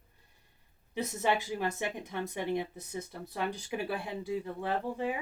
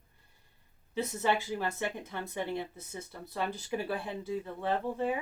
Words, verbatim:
This is actually my second time setting up the system, so I'm just going to go ahead and do the level there.